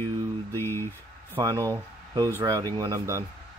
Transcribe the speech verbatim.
do the final hose routing when I'm done.